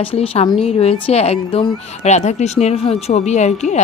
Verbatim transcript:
আসলে সামনেই রয়েছে একদম রাধাকৃষ্ণের ছবি আর কি।